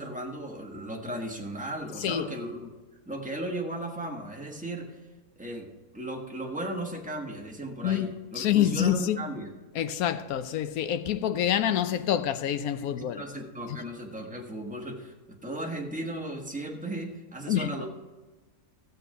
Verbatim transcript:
conservando lo tradicional, o sea, lo que, Sí, lo que él lo llevó a la fama. Es decir, eh, lo, lo bueno no se cambia, dicen por ahí. mm, Lo que sí, funciona sí, no se sí. cambia. Exacto, sí, sí. Equipo que gana no se toca, se dice en fútbol. No se toca, no se toca el fútbol. Todo argentino siempre hace su